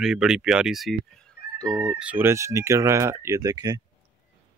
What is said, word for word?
बड़ी प्यारी सी। तो सूरज निकल रहा है, ये देखें।